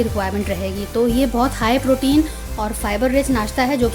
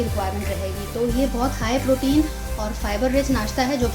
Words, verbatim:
Requirement रहेगी। तो ये बहुत हाई प्रोटीन और फाइबर रिच नाश्ता है जो